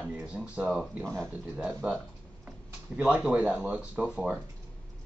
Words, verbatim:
I'm using, so you don't have to do that. But if you like the way that looks, go for it.